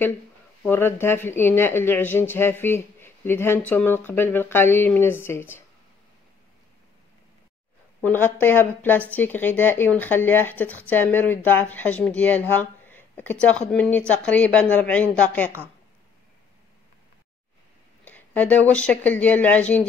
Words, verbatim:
ونردها في الاناء اللي عجنتها فيه اللي دهنته من قبل بالقليل من الزيت، ونغطيها ببلاستيك غذائي ونخليها حتى تختمر ويتضاعف الحجم ديالها. كتاخذ مني تقريبا أربعين دقيقه. هذا هو الشكل ديال العجين